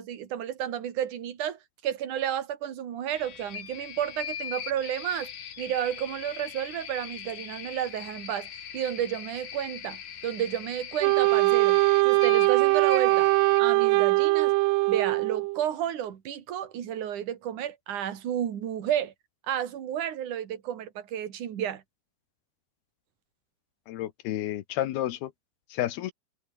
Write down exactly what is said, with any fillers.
sí, está molestando a mis gallinitas, que es que no le basta con su mujer, o que a mí qué me importa que tenga problemas, mira a ver cómo los resuelve, pero a mis gallinas me las deja en paz. Y donde yo me dé cuenta, donde yo me dé cuenta, parcero, que usted le está haciendo la vuelta a mis gallinas, vea, lo cojo, lo pico y se lo doy de comer a su mujer, a su mujer se lo doy de comer para que de chimbear. A lo que Chandoso se asusta